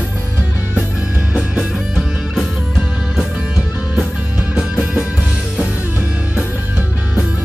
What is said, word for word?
(no speech)